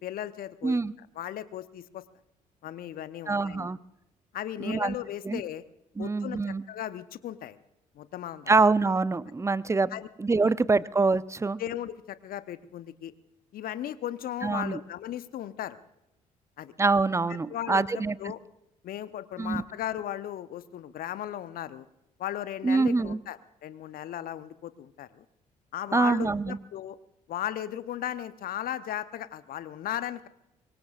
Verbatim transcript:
పిల్లల చేత హ్మ్. కోయిస్తారు. వాళ్ళే కోసి తీసుకొస్తారు. మమ్మీ ఇవన్నీ ఓహో! ఉన్నాయని. అవి నీళ్ళలో మంచిది. వేస్తే పొద్దున హుహు. చక్కగా విచ్చుకుంటాయి. ముద్దమందాలు. అవునవును. మంచిగా అది దేవుడికి పెట్టుకోవచ్చు. దేవుడికి చక్కగా పెట్టుకుందికి. ఇవన్నీ కొంచెం వాళ్ళు అవును. గమనిస్తూ ఉంటారు. అది. అవునవును. అది పెద్దవాళ్ళొచ్చినప్పుడు నేర్పిస్ మేము కూడా ఇప్పుడు మా హ్మ్. అత్తగారు వాళ్ళు వస్తుండు గ్రామంలో ఉన్నారు. వాళ్ళు ఓ రెండు నెలలు హుహు. ఇక్కడ ఉంటారు. రెండు, మూడు నెలలు అలా ఉండిపోతూ ఉంటారు. ఆ ఆహా! వాళ్ళొచ్చినప్పుడు వాళ్ళ ఎదురుగుండా నేను చాలా జాగ్రత్తగా ఆహ్, వాళ్ళు ఉన్నారని క